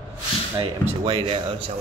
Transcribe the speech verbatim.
Đây em sẽ quay ra ở sau